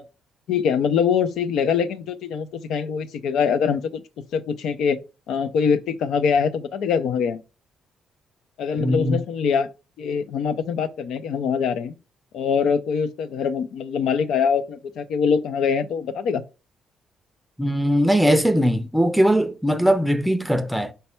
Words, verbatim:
ठीक है, मतलब वो सीख लेगा, लेकिन जो चीज हम उसको सिखाएंगे वही सीखेगा। अगर हमसे कुछ उससे पूछें कि अ, कोई व्यक्ति कहाँ गया है, तो बता देगा कहाँ गया है। अगर मतलब उसने हम्म, सुन लिया कि हम आपस में बात कर रहे हैं कि हम वहां जा रहे हैं, और कोई उसका घर मतलब मालिक आया और उसने पूछा कि वो लोग कहाँ गए हैं, तो वो बता देगा। हम्म, नहीं ऐसे नहीं, वो केवल मतलब रिपीट करता है।